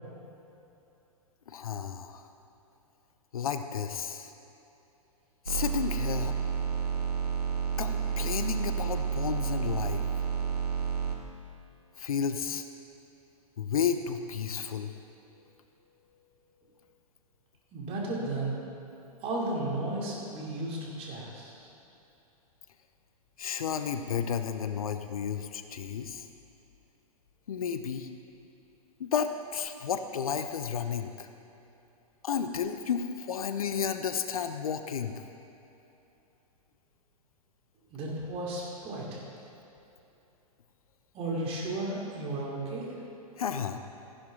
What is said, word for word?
Like this, sitting here, complaining about bonds and life feels way too peaceful. Better than all the noise we used to chat. Surely better than the noise we used to tease. Maybe that's what life is running until you finally understand walking. That was poetic. Are you sure you are okay? Haha,